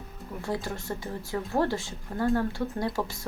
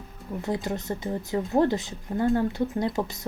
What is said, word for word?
витрусити оцю воду, щоб вона нам тут не попсувала.